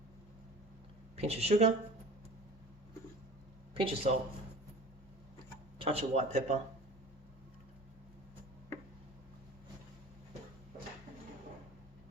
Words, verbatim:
pinch of sugar, pinch of salt, touch of white pepper,